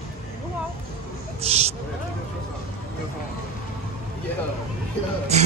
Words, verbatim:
Đúng không? Yeah, yeah.